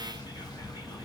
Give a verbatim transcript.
(no speech)